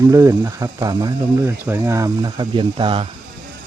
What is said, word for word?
ลื่นนะครับป่าไม้ร่มรื่นสวยงามนะครับเย็นตา